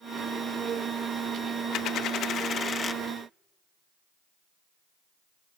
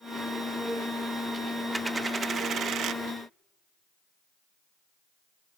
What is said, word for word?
(no speech)